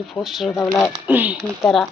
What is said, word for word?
poster ಅದಾವಲ್ಲ ಈ ತರ